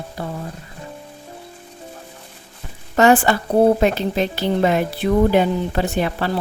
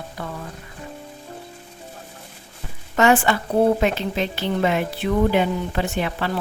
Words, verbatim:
motor. Pas aku packing-packing baju dan persiapan